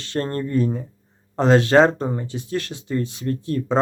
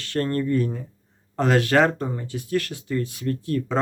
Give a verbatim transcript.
священні війни, але жертвами частіше стають святі,